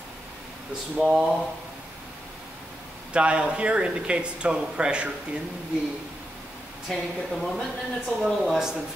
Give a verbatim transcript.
The small dial here indicates the total pressure in the tank at the moment, and it's a little less than